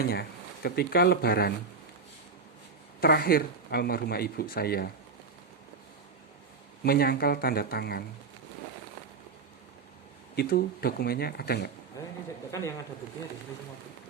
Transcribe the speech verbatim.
Ketika lebaran terakhir almarhumah ibu saya menyangkal tanda tangan, itu dokumennya ada nggak? Kan yang ada buktinya di sini semua.